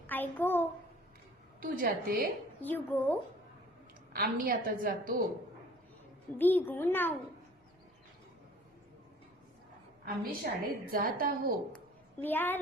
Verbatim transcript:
I go. तू जाते. You go. आम्ही आता जातो. We go now. आम्ही शाळेत जात आहोत. We are